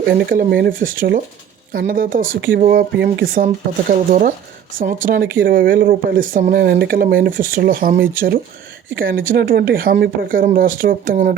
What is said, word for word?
ఎన్నికల మేనిఫెస్టోలో అన్నదాత సుఖీభవ పీఎం కిసాన్ పథకాల ద్వారా సంవత్సరానికి ఇరవై వేల రూపాయలు ఇస్తామని ఆయన ఎన్నికల మేనిఫెస్టోలో హామీ ఇచ్చారు. ఇక ఆయన ఇచ్చినటువంటి హామీ ప్రకారం రాష్ట్ర వ్యాప్తంగా